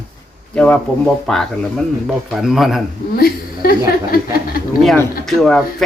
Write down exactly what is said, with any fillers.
แต่ว่าผมบ่ปากกันเลยมันบ่ฝันว่านั่นเมียคือว่าแฟ